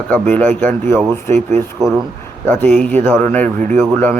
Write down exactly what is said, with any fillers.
থাকা বেল আইকনটি অবশ্যই প্রেস করুন, যাতে এই যে ধরনের ভিডিওগুলো আমি